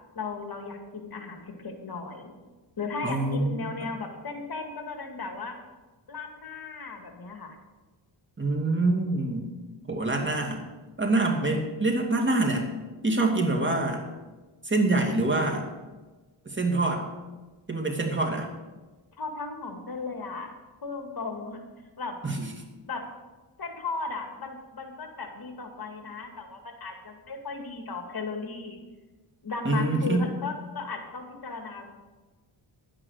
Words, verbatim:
เราเราอยากกินอาหารเผ็ดๆหน่อยหรือถ้าอ๋ออยากกินแนวแนวแบบเส้นๆก็จะเป็นแบบว่าราดหน้าแบบเนี้ยค่ะอืมโหราดหน้าราดหน้าผมเป็นเล่นราดหน้าเนี่ยพี่ชอบกินแบบว่าเส้นใหญ่หรือว่าเส้นทอดที่มันเป็นเส้นทอดอ่ะชอบทั้งสองเส้นเลยอ่ะพูดตรงๆแบบแบบเส้นทอดอ่ะมันมันก็แบบดีต่อใจนะแต่ว่ามันอาจจะไม่ค่อยดีต่อแคลอรี่ดังอืนั้นคือมันก็มก็อาจจะต้องพิจารณา